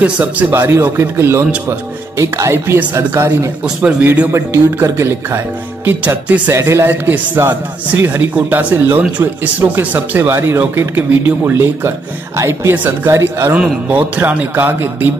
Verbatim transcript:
के सबसे भारी रॉकेट के लॉन्च पर एक आईपीएस अधिकारी ने उस पर वीडियो पर ट्वीट करके लिखा है कि छत्तीस सैटेलाइट के साथ श्रीहरिकोटा से लॉन्च हुए इसरो के सबसे भारी रॉकेट के वीडियो को लेकर आईपीएस अधिकारी अरुण बोथरा ने कहा कि दीप